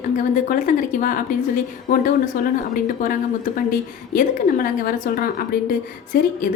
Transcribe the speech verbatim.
அங்கே வந்து குளத்தங்கரைக்கு வா அப்படின்னு சொல்லி உன்ட்ட ஒன்று சொல்லணும் அப்படின்ட்டு போகிறாங்க முத்துப்பாண்டி. எதுக்கு நம்மளை அங்கே வர சொல்கிறான் அப்படின்ட்டு, சரி எது